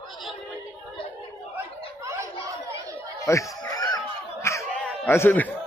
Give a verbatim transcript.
I, I said.